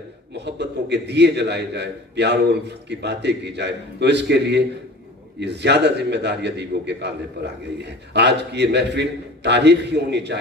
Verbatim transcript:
मोहब्बतों के दिए जलाए जाए, प्यार और की बातें की जाए, तो इसके लिए ये ज्यादा जिम्मेदारी अदीबों के कांधे पर आ गई है। आज की ये महफिल तारीखी होनी चाहिए।